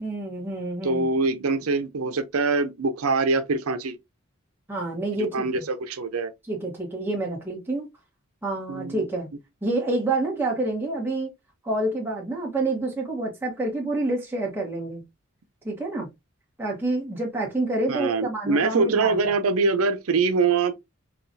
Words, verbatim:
हम्म हम्म तो हम्म। एकदम से हो सकता है बुखार या फिर खांसी हाँ नहीं, ये जुकाम ठीक है। जैसा कुछ हो जाए। ठीक है ठीक है, ये मैं रख लेती हूँ। हाँ ठीक है। हम्म, ये एक बार ना क्या करेंगे अभी, कॉल के बाद ना अपन एक दूसरे को व्हाट्सएप करके पूरी लिस्ट शेयर कर लेंगे। ठीक है ना, ताकि जब पैकिंग करें तो हाँ, सामानों मैं का हमें सोच रहा हूँ ध्यान अगर रहे। आप अभी अगर फ्री हो आप